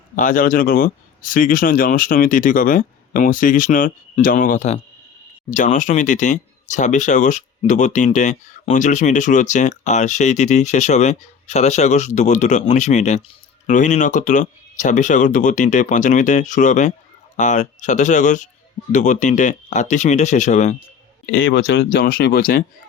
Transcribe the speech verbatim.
আজ আলোচনা করব শ্রীকৃষ্ণের জন্মাষ্টমী তিথি কবে এবং শ্রীকৃষ্ণের জন্মকথা। জন্মাষ্টমী তিথি ছাব্বিশে আগস্ট দুপুর তিনটে উনচল্লিশ মিনিটে শুরু হচ্ছে আর সেই তিথি শেষ হবে সাতাশে আগস্ট দুপুর দুটো উনিশ মিনিটে। রোহিণী নক্ষত্র ছাব্বিশে আগস্ট দুপুর তিনটে পঞ্চান্ন মিনিটে শুরু হবে আর সাতাশে আগস্ট দুপুর তিনটে আটত্রিশ মিনিটে শেষ হবে। এই বছর জন্মাষ্টমী পড়েছে